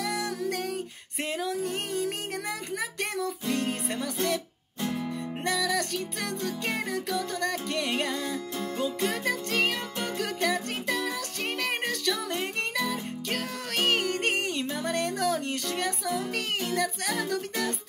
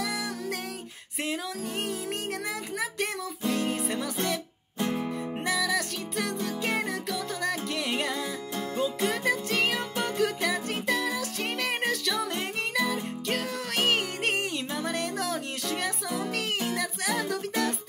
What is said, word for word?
ゼロに意味がなくなってもフィリー様ステップ鳴らし続けることだけが僕たちを僕たちたらしめる証明になる キューイーディー ママレードにシュガーソンビーナッツ&ビタス